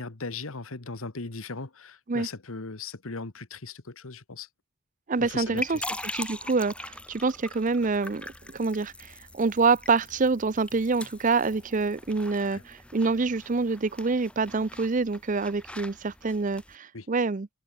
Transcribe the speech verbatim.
d'agir en fait dans un pays différent, là Ouais. ça peut ça peut les rendre plus tristes qu'autre chose, je pense. Ah Des bah, fois c'est ça intéressant motive. parce que si du coup, heu, tu penses qu'il y a quand même, hem, comment dire? On doit partir dans un pays en tout cas avec, heu, une, heu, une envie justement de découvrir et pas d'imposer donc heu, avec une certaine, heu, Oui. ouais, hem